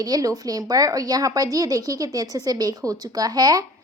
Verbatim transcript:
Low flame पर। और यहाँ पर जी ये देखिए कितने अच्छे से बेक हो चुका है।